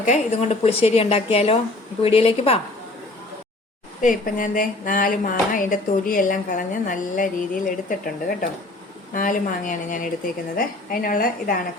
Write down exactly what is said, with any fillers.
Okay, ഇതുകൊണ്ട് പുളിശ്ശേരി ഉണ്ടാക്കിയാലോ? വീഡിയോയിലേക്ക് പോവാം. ഇപ്പം ഞാൻ ദേ നാല് മാങ്ങ അതിൻ്റെ തൊലിയെല്ലാം കളഞ്ഞ് നല്ല രീതിയിൽ എടുത്തിട്ടുണ്ട് കേട്ടോ. നാല് മാങ്ങയാണ് ഞാൻ എടുത്തേക്കുന്നത്. അതിനുള്ള ഇതാണ്